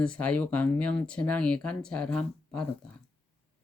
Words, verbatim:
사유강명 천황의 관찰함 바로다.